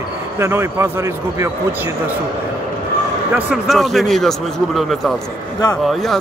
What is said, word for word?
da je Novi Pazar izgubio kući, da su... Ja sam znao da... Čak i mi da smo izgubili od Metalca. Da. Ja